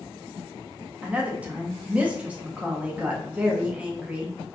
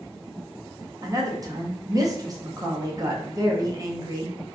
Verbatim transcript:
Another time, Mistress Macaulay got very angry.